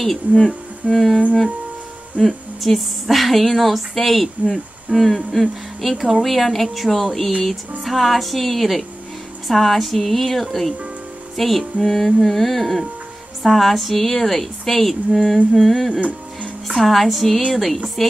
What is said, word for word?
うんうんうん、実際の say うんうんうん。In Korean, actual is 사실 사실의 say うんうん사실의 say うんうん사실의 say